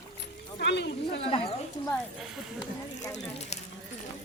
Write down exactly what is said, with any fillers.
சாமி கும்பிட்டு